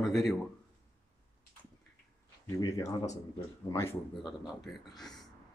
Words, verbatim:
Vedeu il mio che hanno dato per ormai fu per la